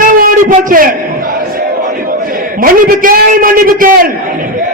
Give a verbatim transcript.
ஓடி போச்சு. மன்னிப்பு கேள், மன்னிப்பு கேள்.